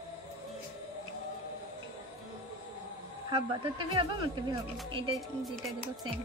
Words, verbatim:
हब्बा तो भी हब्बा मत भी हब्बा ये दुटा देखो सेम